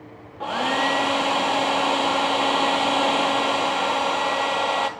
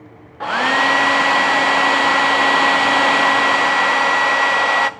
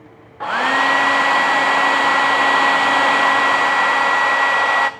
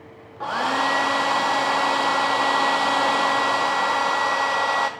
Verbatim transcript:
(no speech)